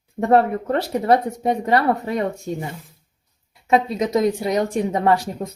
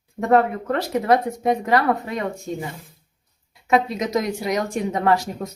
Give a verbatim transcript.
Добавлю к крошке двадцать пять граммов роялтина. Как приготовить роялтин в домашних условиях?